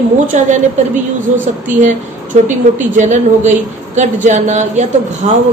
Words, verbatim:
मोच आ जाने पर भी यूज हो सकती है। छोटी मोटी जलन हो गई, कट जाना या तो घाव